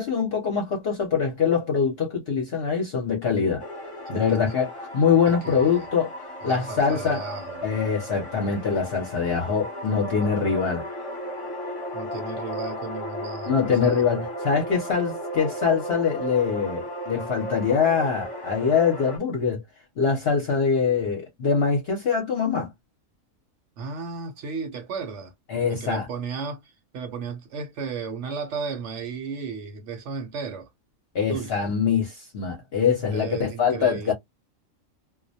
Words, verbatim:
sí es un poco más costosa, pero es que los productos que utilizan ahí son de calidad. De verdad que muy buenos productos. La salsa, eh, exactamente, la salsa de ajo no tiene rival. No tiene rival con ninguna. No tiene rival. ¿Sabes qué, sal, qué salsa le, le, le faltaría ahí al de hamburgues? La salsa de, de maíz que hacía tu mamá. Ah, sí, ¿te acuerdas? De que le Esa, ponía, que le ponía este, una lata de maíz de esos enteros, esa dulce. misma. Esa es la que te Es falta, Edgar. increíble.